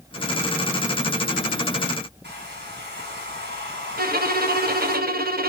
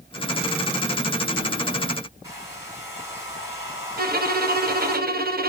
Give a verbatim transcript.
(no speech)